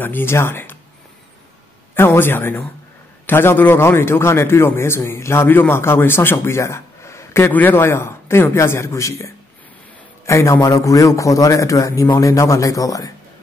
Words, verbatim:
မြင်ကြရတယ်အံ့ဩစရာပဲနော်ဒါကြောင့်သူတို့ကောင်းတွေဒုက္ခနဲ့တွေ့တော့မယ်ဆိုရင်လာပြီးတော့မှကာကွယ်စောင့်ရှောက်ပေးကြတာကဲကူထဲသွားရအောင်တိတ်အောင်ပြစရာတခုရှိတယ်အဲဒီနောက်မှာတော့ကူထဲကိုခေါ်သွားတဲ့အတွက်ညီမောင်လည်းနောက်ကလိုက်သွားပါတယ်